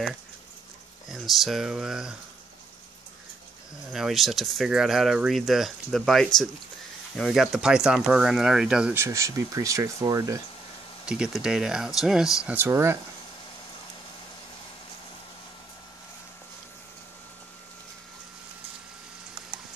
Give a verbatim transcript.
there. And so uh, now we just have to figure out how to read the, the bytes. It, you know, we got the Python program that already does it, so it should be pretty straightforward to, to get the data out. So anyways, that's where we're at.